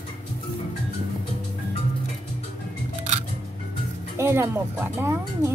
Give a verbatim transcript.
Đây là một quả táo nha.